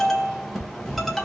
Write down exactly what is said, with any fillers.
(no speech)